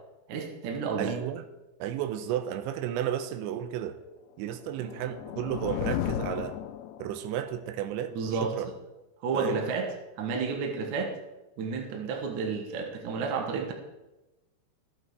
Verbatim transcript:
عرفت تعمله او لا؟ ايوه ايوه بالظبط، انا فاكر ان انا بس اللي بقول كده. يا اسطى الامتحان كله هو مركز على الرسومات والتكاملات، بالظبط. وشكرا. هو فاهم. جرافات، عمال يجيب لك جرافات، وان انت بتاخد التكاملات عن طريق